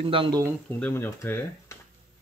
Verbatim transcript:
행당동 동대문 옆에